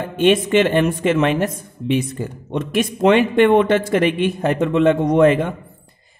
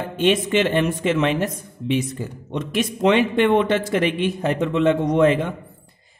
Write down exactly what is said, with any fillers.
ए square M square minus B square, और किस point पे वो टच करेगी हाइपरबोला को, वो आएगा